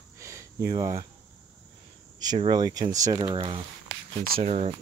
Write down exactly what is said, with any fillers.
you uh, should really consider uh, consider